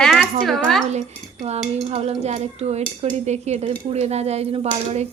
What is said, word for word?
তাহলে তো আমি ভাবলাম যে আর একটু ওয়েট করি, দেখি এটা পুড়ে না যায়, এই জন্য বারবার